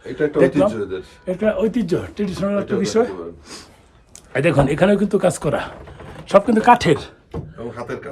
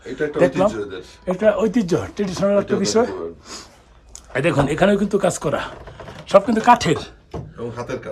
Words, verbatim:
দেখলাম এটা ঐতিহ্য ট্রেডিশনাল একটা বিষয়। দেখুন এখানেও কিন্তু কাজ করা, সব কিন্তু কাঠের, হাতের কাজ।